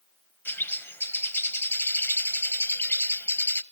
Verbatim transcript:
(no speech)